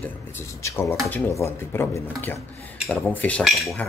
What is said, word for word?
A gente coloca de novo, ó, não tem problema aqui, ó. Agora vamos fechar com a borracha.